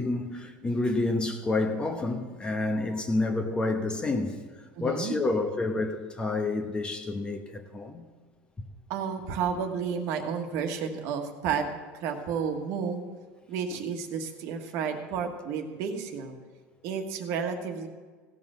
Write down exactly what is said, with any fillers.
ingredients quite often, and it's never quite the same. What's Mm-hmm. your favorite Thai dish to make at home? Uh, probably my own version of pad krapo mu, which is the stir-fried pork with basil. It's relatively